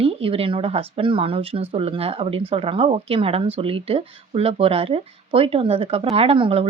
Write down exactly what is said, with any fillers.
இவர் என்னோட ஹஸ்பண்ட் மனோஜ்னு சொல்லுங்க அப்படின்னு சொல்றாங்க. ஓகே மேடம்னு சொல்லிட்டு உள்ள போறாரு. போயிட்டு வந்ததுக்கப்புறம் மேடம் உங்களை